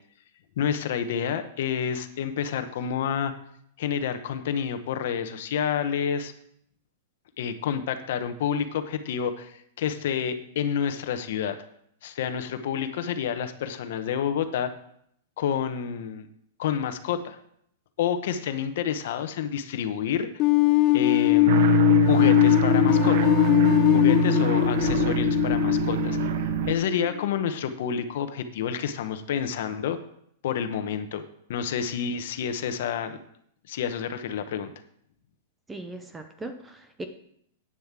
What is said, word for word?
Nuestra idea es empezar como a generar contenido por redes sociales, eh, contactar un público objetivo que esté en nuestra ciudad. O sea, nuestro público sería las personas de Bogotá con, con mascota o que estén interesados en distribuir eh, juguetes para mascota, juguetes o accesorios para mascotas. Ese sería como nuestro público objetivo, el que estamos pensando por el momento. No sé si, si es esa, si a eso se refiere la pregunta. Sí, exacto.